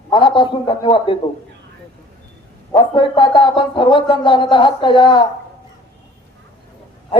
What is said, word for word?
मनापासून धन्यवाद देतो. वास्तविक पाहता आपण सर्वच जण जाणत आहात का या